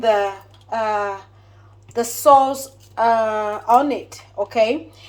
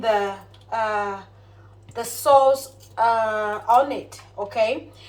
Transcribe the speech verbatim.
the uh, the sauce uh, on it, okay?